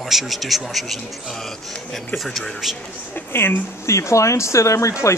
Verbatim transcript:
washers, dishwashers, and, uh, and refrigerators. And the appliance that I'm replacing